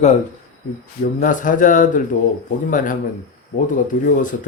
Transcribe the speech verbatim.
그러니까 염라 사자들도 보기만 하면 모두가 두려워서